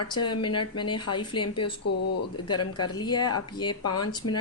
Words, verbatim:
पाँच मिनट मैंने high flame पे उसको गर्म कर लिया है। अब ये पाँच मिनट